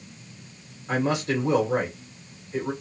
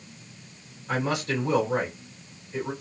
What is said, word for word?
I must and will write. It